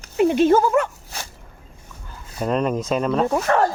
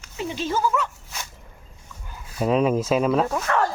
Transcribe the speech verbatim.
Ay, nagiho mo bro. Ano, nangisay naman ako.